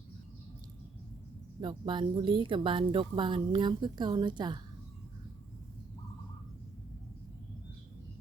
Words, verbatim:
ดอกบานบุรีกับบานดอกบานงามคือเก่าเนาะจ้ะ